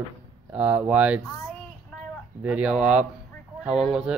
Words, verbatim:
uh, why it's video up. How long was it?